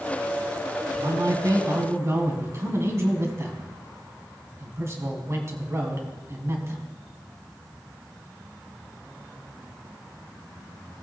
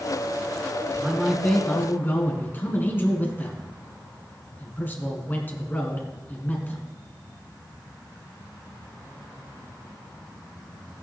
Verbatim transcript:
On my faith, I will go and become an angel with them. And Percival went to the road and met them.